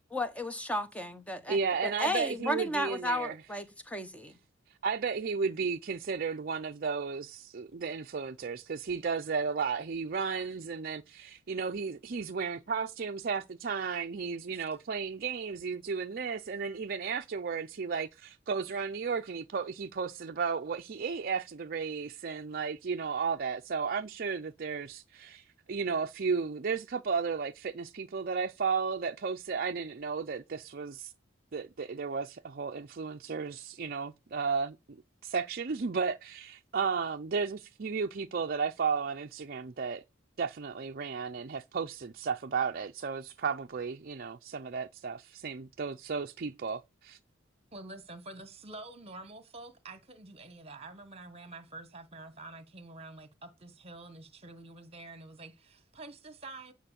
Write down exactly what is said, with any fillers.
what it was shocking that yeah, and I a, bet running that without there. like it's crazy. I bet he would be considered one of those, the influencers, because he does that a lot. He runs and then, you know, he's, he's wearing costumes half the time. He's, you know, playing games. He's doing this. And then even afterwards, he like goes around New York and he po- he posted about what he ate after the race and like, you know, all that. So I'm sure that there's, you know, a few, there's a couple other like fitness people that I follow that posted. I didn't know that this was that the, there was a whole influencers, you know, uh, section, but um, there's a few people that I follow on Instagram that definitely ran and have posted stuff about it. So it's probably, you know, some of that stuff. Same those those people. Well, listen, for the slow, normal folk, I couldn't do any of that. I remember when I ran my first half marathon, I came around like up this hill and this cheerleader was there and it was like, punch the sign,